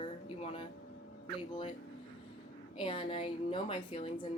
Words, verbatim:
you want to label it. And I know my feelings, and